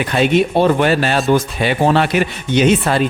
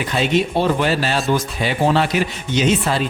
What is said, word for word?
दिखाएगी और वह नया दोस्त है कौन आखिर, यही सारी